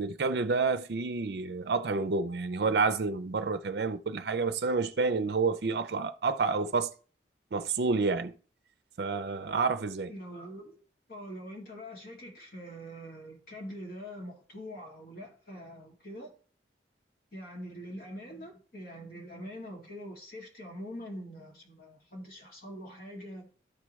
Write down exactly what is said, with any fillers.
الكابل ده فيه قطع من جوه، يعني هو العزل من بره تمام وكل حاجة، بس أنا مش باين إن هو فيه قطع قطع أو فصل مفصول يعني. فأعرف إزاي؟ لو اه لو انت بقى شاكك في الكابل ده مقطوع او لا او كده، يعني للامانه يعني للامانه وكده والسيفتي عموما، عشان ما حدش يحصل له حاجه